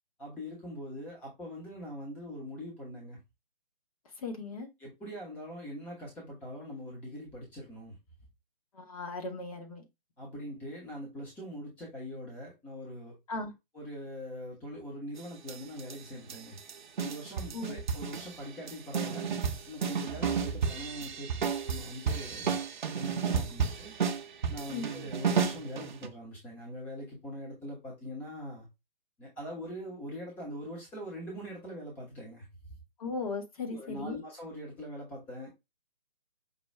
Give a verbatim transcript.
அப்படி இருக்கும்போது, அப்ப வந்து நான் வந்து ஒரு முடிவு பண்ணேங்க. சரிங்க. எப்படியா இருந்தாலும், என்ன கஷ்டப்பட்டாலும் நம்ம ஒரு டிகிரி படிச்சிரணும். ஆ அருமை, அருமை. அப்படின்ட்டு நான் அந்த பிளஸ் டூ முடிச்ச கையோட, நான் ஒரு ஆ. ஒரு தொழி ஒரு நிறுவனத்துல வந்து நான் வேலைக்கு சேர்ந்துட்டேங்க. ஒரு வருஷம் ப ம். ஒரு வருஷம் படிக்காட்டியும் பரவால்ல. இன்னும் கொஞ்சம் வேலை போயிட்டு பணம் சேர்த்து நம்ம வந்து படிக்கலாம் அப்படின்ட்டு, நான் வந்து ம். ஒரு வருஷம் வேலைக்கு போக ஆரம்பிச்சுட்டேங்க. அங்க வேலைக்கு போன இடத்துல பார்த்தீங்கன்னா, நெ அதாவது ஒரு ஒரு இடத்துல அந்த ஒரு வருஷத்துல ஒரு ரெண்டு, மூணு இடத்துல வேலை பார்த்துட்டேங்க. ஓ! சரி, ஒரு சரி. நாலு மாசம் ஒரு இடத்துல வேலை பார்த்தேன்.